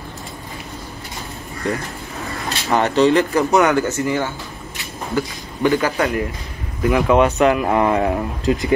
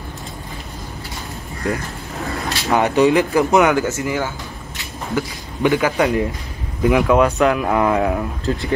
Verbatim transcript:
Okay. Ha, toilet pun ada dekat sini lah, Dek, berdekatan je dengan kawasan uh, cuci